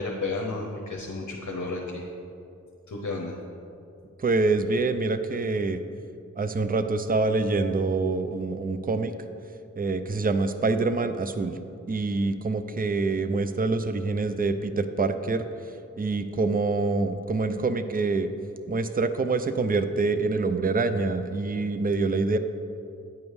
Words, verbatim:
Ya pegándome porque hace mucho calor aquí. ¿Tú qué onda? Pues bien, mira que hace un rato estaba leyendo un, un cómic eh, que se llama Spider-Man Azul y como que muestra los orígenes de Peter Parker y cómo, cómo el cómic eh, muestra cómo él se convierte en el hombre araña y me dio la idea